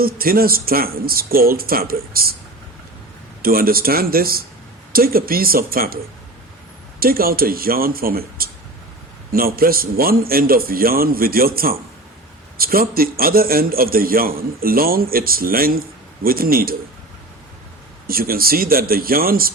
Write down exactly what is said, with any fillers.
thinner strands called fabrics. To understand this, take a piece of fabric. Take out a yarn from it. Now press one end of yarn with your thumb. Scrub the other end of the yarn along its length with a needle. You can see that the yarn